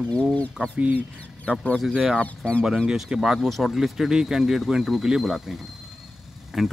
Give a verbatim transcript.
वो काफ़ी tough process है। आप फॉर्म भरेंगे, उसके बाद वो शॉर्ट लिस्टेड ही कैंडिडेट को इंटरव्यू के लिए बुलाते हैं।